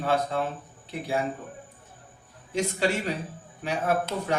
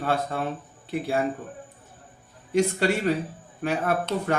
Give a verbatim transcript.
भाषाओं के ज्ञान को। इस कड़ी में मैं आपको